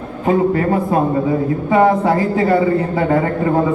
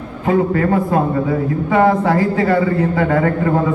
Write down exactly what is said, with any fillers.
Full famous song ಅದು. ಇಂಥ ಸಾಹಿತ್ಯಗಾರರಿಗೆ ಇಂಥ ಡೈರೆಕ್ಟರ್ಗೆ ಒಂದು